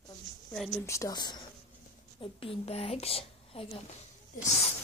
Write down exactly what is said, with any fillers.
Um, random stuff, like bean bags. I got this